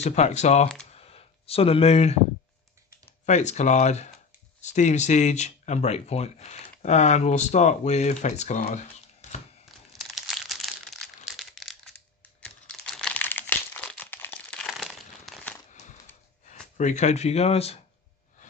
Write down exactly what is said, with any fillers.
packs are Sun and Moon, Fates Collide, Steam Siege and Breakpoint. And we'll start with Fates Collide. Free code for you guys.